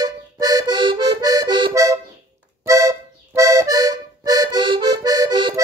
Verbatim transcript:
(no speech)